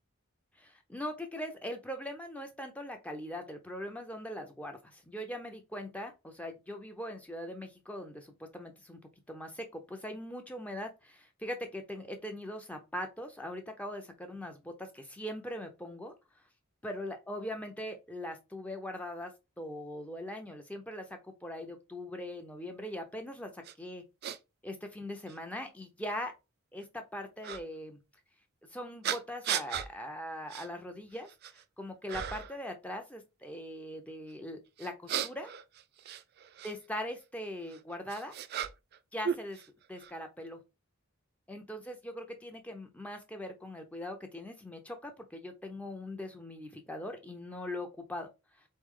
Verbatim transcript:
No, ¿qué crees? El problema no es tanto la calidad, el problema es dónde las guardas. Yo ya me di cuenta, o sea, yo vivo en Ciudad de México, donde supuestamente es un poquito más seco, pues hay mucha humedad. Fíjate que ten he tenido zapatos, ahorita acabo de sacar unas botas que siempre me pongo, pero la obviamente las tuve guardadas todo el año, siempre las saco por ahí de octubre, noviembre, y apenas las saqué este fin de semana, y ya esta parte de son botas a a a las rodillas, como que la parte de atrás, este, de l la costura de estar, este, guardada, ya se des descarapeló. Entonces, yo creo que tiene que más que ver con el cuidado que tienes, y me choca porque yo tengo un deshumidificador y no lo he ocupado.